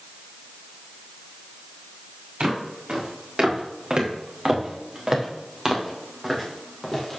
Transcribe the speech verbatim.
(no speech)